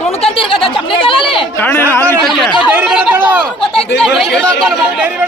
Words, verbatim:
ಉಣ್ಕಂತೀರಿ ಗದ ಚಪ್ಪಲಿ ಕಾಲಲ್ಲಿ ಕಾರಣ